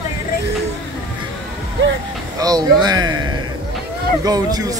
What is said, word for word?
Oh man, we're going to